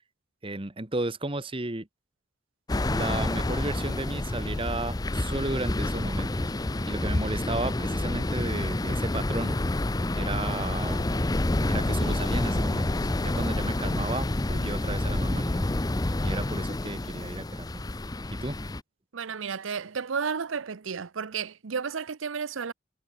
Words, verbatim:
En- entonces, como si la mejor versión de mí saliera solo durante esos momentos. Y lo que me molestaba precisamente de, de ese patrón era, era que solo salía en esos momentos. Ya cuando ya me calmaba, volvía otra vez a la normalidad. Y era por eso que quería ir a Caracas. ¿Y tú? Bueno, mira, te, te puedo dar dos perspectivas, porque yo a pesar que estoy en Venezuela,